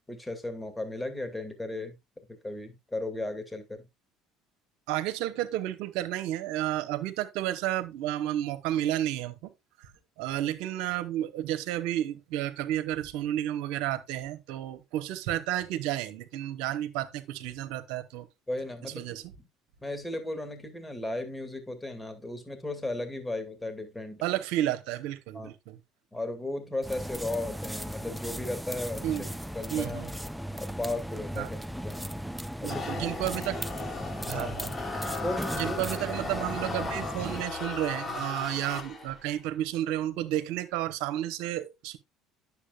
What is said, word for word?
कुछ ऐसा मौका मिला कि अटेंड करे या फिर कभी करोगे आगे चलकर? आगे चल के तो बिल्कुल करना ही है। अ, अभी तक तो वैसा अ, म- मौका मिला नहीं है हमको। अ, लेकिन अ, जैसे अभी अ, कभी अगर सोनू निगम वगैरह आते हैं तो कोशिश रहता है कि जाएं, लेकिन जा नहीं पाते हैं, कुछ रीजन रहता है तो वही ना इस वजह मतलब, से। मैं इसीलिए बोल रहा हूँ ना, क्योंकि ना लाइव म्यूजिक होते हैं ना, तो उसमें थोड़ा सा अलग ही वाइब होता है, डिफरेंट। अलग फील आता है, बिल्कुल हाँ। बिल्कुल। और वो थोड़ा सा ऐसे रॉ होते हैं, मतलब जो भी रहता है हम्म, अच्छे से चलता है, हम्म, और पावरफुल होता है हाँ। कहने का। ऐसे कुछ। जिनको अभी तक हाँ। फोन। जिनको अभी तक मतलब हम लोग अभी फोन में सुन रहे हैं, अ, या कहीं पर भी सुन रहे हैं, उनको देखने का और सामने से